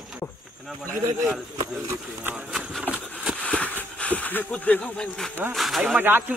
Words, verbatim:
कुछ देखो भाई, भाई मजाक